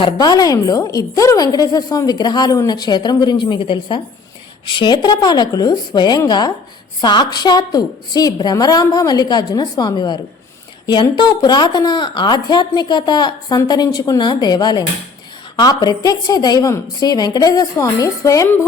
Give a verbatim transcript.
గర్భాలయంలో ఇద్దరు వెంకటేశ్వర స్వామి విగ్రహాలు ఉన్న క్షేత్రం గురించి మీకు తెలుసా? క్షేత్రపాలకులు స్వయంగా సాక్షాత్తు శ్రీ భ్రమరాంబ మల్లికార్జున స్వామివారు. ఎంతో పురాతన ఆధ్యాత్మికత సంతరించుకున్న దేవాలయం. ఆ ప్రత్యక్ష దైవం శ్రీ వెంకటేశ్వర స్వామి స్వయంభూ